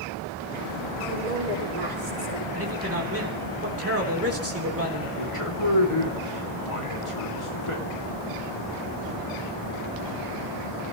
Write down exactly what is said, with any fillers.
But if he cannot win, what terrible risks he would run. Whichever it is, my answer is fake.